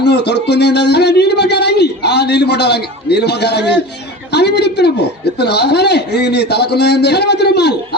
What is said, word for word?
నువ్వు తొడుక్కునేది నీళ్ళు మగ్గారంగి ఆ నీళ్ళు మొట్టాలంగి నీళ్ళు మగ్గారంగి అది కూడా ఇస్తున్నావు ఇస్తున్నావా నీ తలకున్నది